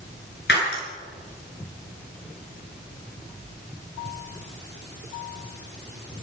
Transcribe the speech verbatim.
(no speech)